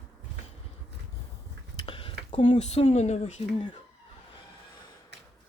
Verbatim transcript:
Кому сумно на вихідних,